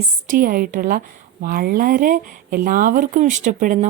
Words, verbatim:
tasty ആയിട്ടുള്ള വളരെ എല്ലാവർക്കും ഇഷ്ടപ്പെടുന്ന